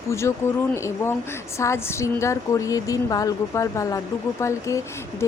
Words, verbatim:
পুজো করুন এবং সাজ শৃঙ্গার করিয়ে দিন বাল গোপাল বা লাড্ডু গোপালকে।